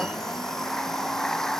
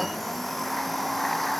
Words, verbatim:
(no speech)